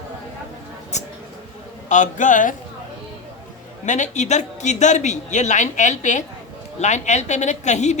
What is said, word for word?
अगर मैंने इधर किधर भी, ये लाइन एल पे, लाइन एल पे मैंने कहीं